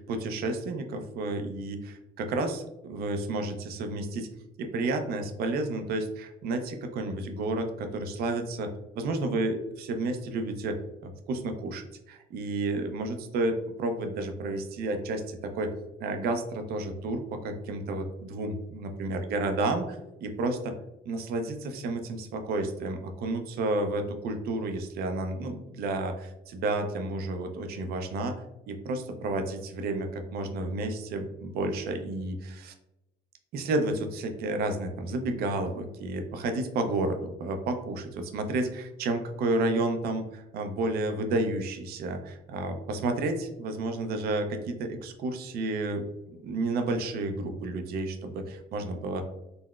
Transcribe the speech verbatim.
путешественников, э, и как раз вы сможете совместить и приятное с полезным, то есть найти какой-нибудь город, который славится. Возможно, вы все вместе любите э, вкусно кушать, и, может, стоит попробовать даже провести отчасти такой э, гастро тоже тур по каким-то вот двум, например, городам, и просто насладиться всем этим спокойствием, окунуться в эту культуру, если она, ну, для тебя, для мужа вот очень важна, и просто проводить время как можно вместе больше и исследовать вот всякие разные там забегаловки, походить по городу, э, покушать, вот смотреть, чем какой район там а, более выдающийся, а, посмотреть, возможно, даже какие-то экскурсии не на большие группы людей, чтобы можно было